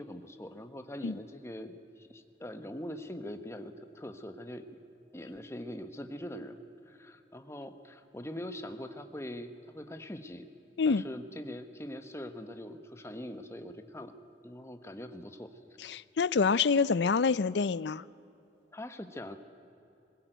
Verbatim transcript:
就很不错。然后他演的嗯。这个戏戏呃，人物的性格也比较有特特色，他就演的是一个有自闭症的人。然后我就没有想过他会他会拍续集，但嗯。是今年今年四月份他就出上映了，所以我去看了，然后感觉很不错。它主要是一个怎么样类型的电影呢？它是讲